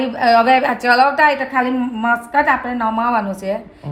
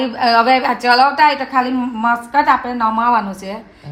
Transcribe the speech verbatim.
હવે ચલાવતા હોય તો ખાલી મસ્ત જ આપણે નમાવાનું છે